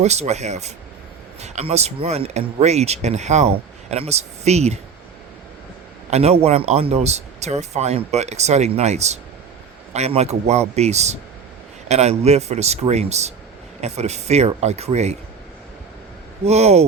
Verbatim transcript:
choice do I have? I must run and rage and howl, and I must feed. I know when I'm on those terrifying but exciting nights, I am like a wild beast, and I live for the screams and for the fear I create. Whoa!